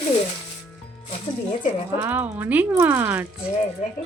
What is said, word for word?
অনেক মাছ।